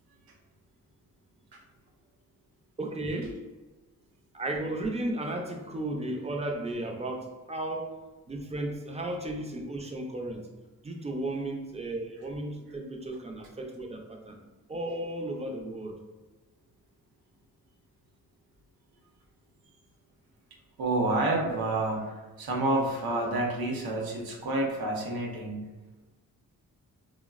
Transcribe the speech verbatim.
Okay, I was reading an article the other day about how different how changes in ocean currents due to warming uh, warming temperatures can affect weather pattern all over the world. Oh, I have uh, some of uh, that research. It's quite fascinating.